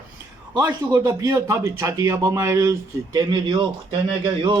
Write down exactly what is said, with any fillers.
Açtık orada bir tabii çatı yapamayız, demir yok, teneke yok.